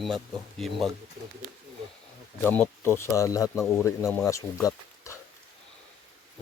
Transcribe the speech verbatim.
Himat o himag. Gamot to sa lahat ng uri ng mga sugat.